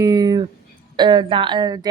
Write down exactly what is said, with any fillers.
దా